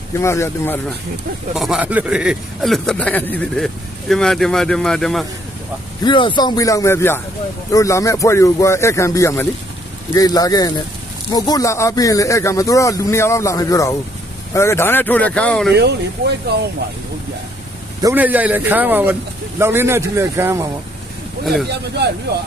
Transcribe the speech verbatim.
ဒီမှာဗျာဒီမှာဒီမှာဟောအလိုအလိုတတိုင်းရည်တယ်ဒီမှာဒီမှာဒီမှာဒီမှာဒီတော့စောင့်ပြီးလောက်မယ်ဗျာတို့လာမဲ့အဖွဲ့တွေကိုကအဲ့ခံပြီးရမယ်လေငေးလာခဲ့ရင်လည်းမဟုတ်ကိုလာအားပြီးရင်လည်းအဲ့ခံမတို့တော့လူနေရာတော့လာမယ်ပြောတာဟုတ်အဲ့ဒါနဲ့ထိုးလဲခမ်းအောင်လေလေပွဲကောင်းပါလေဟုတ်ကြဒုံနဲ့ရိုက်လဲခမ်းပါပေါ့လောက်လေးနဲ့ထူလဲခမ်းပါပေါ့အဲ့လို